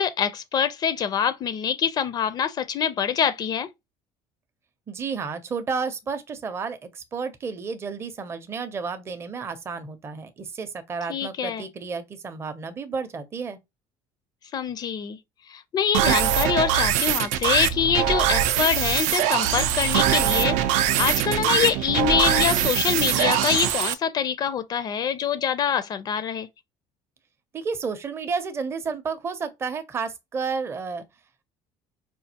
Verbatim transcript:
Expert से जवाब मिलने की संभावना सच में बढ़ जाती है? जी हाँ, छोटा और स्पष्ट सवाल एक्सपर्ट के लिए जल्दी समझने और जवाब देने में आसान होता है। इससे ठीक सकारात्मक है, प्रतिक्रिया की संभावना भी बढ़ जाती है। समझी। मैं ये जानकारी और चाहती हूँ आपसे कि ये जो एक्सपर्ट हैं, इनसे संपर्क करने के लिए आजकल है ना ये ईमेल या सोशल मीडिया का ये कौन-सा तरीका होता है जो ज़्यादा असरदार रहे? देखिए, सोशल मीडिया से जल्दी संपर्क हो सकता है, खासकर